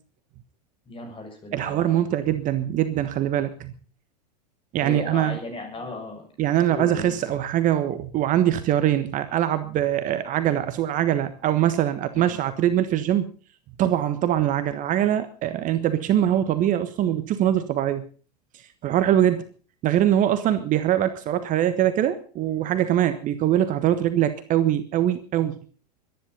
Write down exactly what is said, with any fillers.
يا نهار اسود الحوار ده. ممتع جدا جدا، خلي بالك. يعني ايه اه انا يعني اه اه يعني انا لو عايز اخس او حاجه و... وعندي اختيارين، العب آه، عجله، اسوق العجله، او مثلا اتمشى على التريد ميل في الجيم، طبعا طبعا العجله العجله آه، انت بتشم هواء طبيعي اصلا وبتشوف مناظر طبيعيه. فالحوار حلو جدا. ده غير ان هو اصلا بيحرق لك سعرات حراريه كده كده، وحاجه كمان بيقوي لك عضلات رجلك قوي قوي قوي.